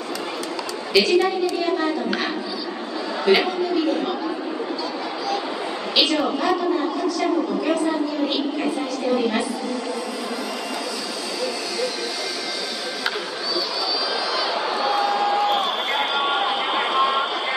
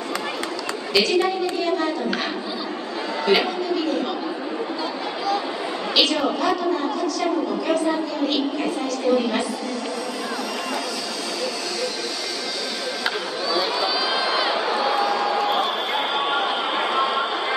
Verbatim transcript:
デジタルメディアパートナープライムビデオ。以上、パートナー各社のご協賛により開催しております。